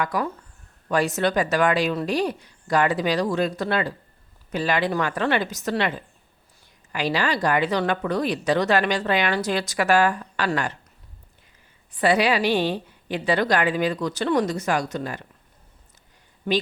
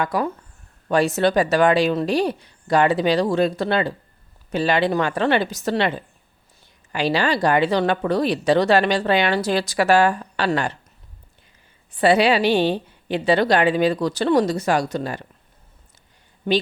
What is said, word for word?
పాకం వయసులో పెద్దవాడై ఉండి గాడిద మీద ఊరేగుతున్నాడు. పిల్లాడిని మాత్రం నడిపిస్తున్నాడు. అయినా గాడిద ఉన్నప్పుడు ఇద్దరూ దాని మీద ప్రయాణం చేయొచ్చు కదా అన్నారు. సరే అని ఇద్దరు గాడిద మీద కూర్చుని ముందుకు సాగుతున్నారు.